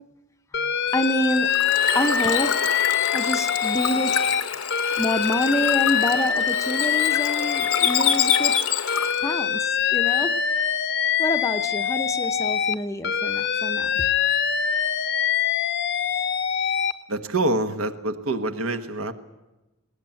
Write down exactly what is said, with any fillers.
I mean, I hope I just do with more money and better opportunities and lose good pounds, you know? What about you? How do you see yourself in a year from now? From now? That's cool. That's but cool what you mentioned, right?